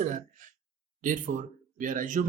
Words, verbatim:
Therefore, we are assuming